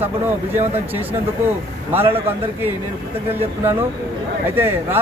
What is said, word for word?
సభను విజయవంతం చేసినందుకు మాలలకు అందరికీ నేను కృతజ్ఞతలు చెప్తున్నాను. అయితే